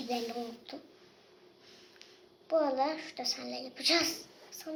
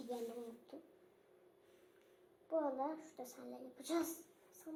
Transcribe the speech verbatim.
Ben de unuttum. Bu aralar şurada senle yapacağız.